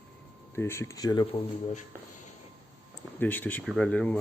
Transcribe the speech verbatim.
Değişik jelapon biber. Değişik değişik biberlerim var.